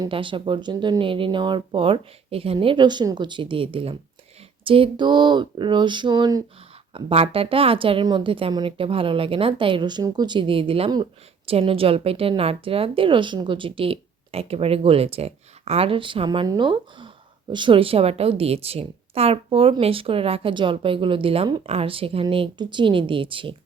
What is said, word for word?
আসা পর্যন্ত নেড়ে নেওয়ার পর এখানে রসুন কুচি দিয়ে দিলাম। যেহেতু রসুন বাটাটা আচারের মধ্যে তেমন একটা ভালো লাগে না, তাই রসুন কুচি দিয়ে দিলাম যেন জলপাইটা নাড়তে নাড়তে রসুন কুচিটি একেবারে গলে যায়। আর সামান্য সরিষা বাটাও দিয়েছি। তারপর ম্যাশ করে রাখা জলপাইগুলো দিলাম আর সেখানে একটু চিনি দিয়েছি।